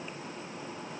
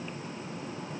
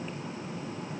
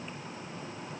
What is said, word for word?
(no speech)